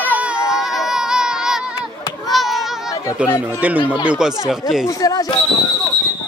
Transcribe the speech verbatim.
Attends, non, non, t'es long, ma belle, quoi, c'est certain.